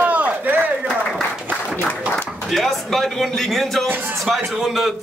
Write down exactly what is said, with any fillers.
Digga! Die ersten beiden Runden liegen hinter uns, zweite Runde.